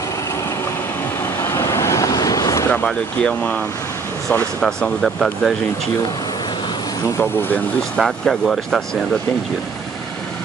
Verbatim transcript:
Esse trabalho aqui é uma solicitação do deputado Zé Gentil junto ao governo do estado, que agora está sendo atendido.